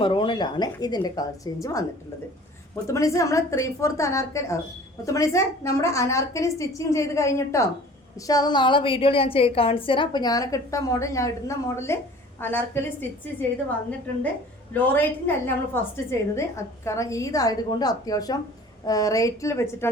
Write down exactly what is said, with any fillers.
മെറൂണിലാണ് ഇതിൻ്റെ colour change വന്നിട്ടുള്ളത്. മുത്തുമണീസ് നമ്മൾ ത്രീ ഫോർത്ത് അനാർക്കലി മുത്തുമണീസ് നമ്മുടെ അനാർക്കലി സ്റ്റിച്ചിങ് ചെയ്ത് കഴിഞ്ഞിട്ടോ. പക്ഷേ അത് നാളെ വീഡിയോയിൽ ഞാൻ ചെയ്ത് കാണിച്ചു തരാം. അപ്പോൾ ഞാനൊക്കെ ഇട്ട മോഡൽ, ഞാൻ ഇടുന്ന മോഡൽ അനാർക്കലി സ്റ്റിച്ച് ചെയ്ത് വന്നിട്ടുണ്ട്. ലോ റേറ്റിൻ്റെ അല്ല നമ്മൾ ഫസ്റ്റ് ചെയ്തത്, കാരണം ഈദായതുകൊണ്ട് അത്യാവശ്യം റേറ്റിൽ വെച്ചിട്ടാണ്